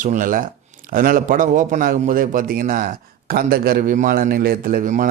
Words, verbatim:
சூழ்நிலை. அதனால் படம் ஓப்பன் ஆகும்போதே பார்த்திங்கன்னா காந்தகர் விமான நிலையத்தில் விமான